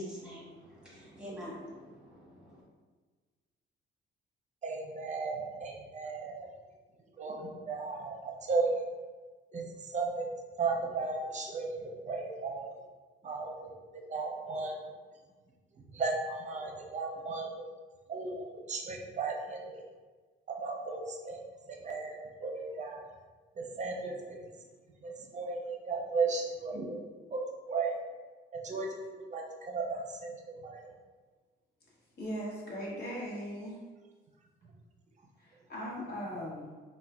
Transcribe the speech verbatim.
Jesus' name. Amen. Amen. Amen. Glory to God. I tell you, this is something to talk about, to surely to pray about. Hallelujah. That not one will be left behind, that not one will be fooled or tricked by the enemy about those things. Amen. Glory to God. Cassandra, it's good to see you this morning. God bless you. Are you able to pray? And George, if you would like to come up, I'll send you a mic. Yes, great day. I'm um